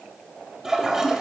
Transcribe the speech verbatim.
(no speech)